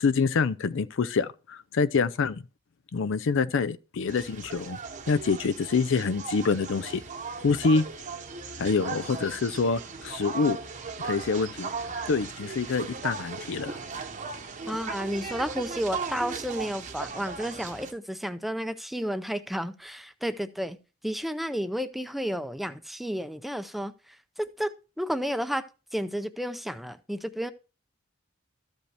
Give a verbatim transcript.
资金上肯定不小，再加上我们现在在别的星球，要解决只是一些很基本的东西，呼吸，还有或者是说食物的一些问题，就已经是一个一大难题了。啊，你说到呼吸，我倒是没有往往这个想，我一直只想着那个气温太高。对对对，的确那里未必会有氧气耶。你这样说，这这如果没有的话，简直就不用想了，你就不用